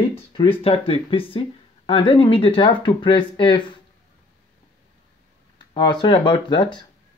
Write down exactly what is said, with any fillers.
to restart the P C, and then immediately I have to press F. Uh, sorry about that.